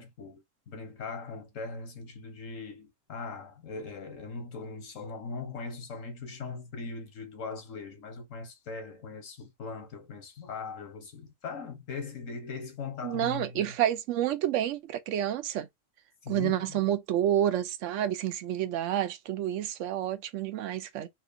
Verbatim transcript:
Tipo, brincar com terra no sentido de, ah, é, é, eu não tô só, não, não conheço somente o chão frio de, do azulejo, mas eu conheço terra, eu conheço planta, eu conheço árvore, eu vou, subir, sabe? Ter esse, ter esse contato Não, e visual. faz muito bem para criança. Sim. Coordenação motora, sabe? Sensibilidade, tudo isso é ótimo demais, cara.